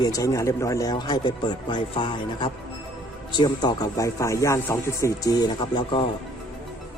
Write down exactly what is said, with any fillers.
เปลี่ยนใช้งานเรียบร้อยแล้วให้ไปเปิด Wi-Fi นะครับเชื่อมต่อกับ Wi-Fi ย่าน สองจุดสี่จี นะครับแล้วก็